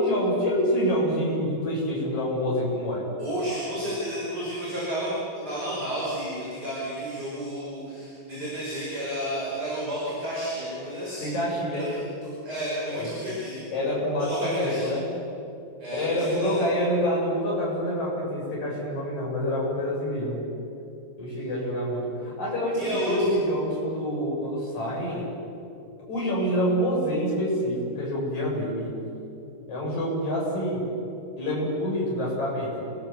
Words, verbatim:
jogos, já vi esses jogos de, de PlayStation Dragon Ball Z como é. Oxe, com certeza. Inclusive, eu jogava na Lan House antigamente o jogo de D B Z, que era Dragon Ball Pikachu, alguma coisa assim. Pikachu, né? Era, era muito divertido. Era com lado secreto, né? É, era, eu não caía no lado do tocar, não lembrava que tinha esse Pikachu no nome não, mas era alguma coisa assim mesmo. Eu cheguei a jogar muito. Até hoje tinha outros jogos quando, quando saem. Os jogos de Dragon Ball Z em específico, que é jogo de anime, é um jogo que assim, ele é muito bonito graficamente.